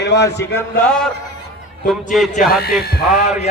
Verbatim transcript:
सिकंदर तुमचे चाहते फार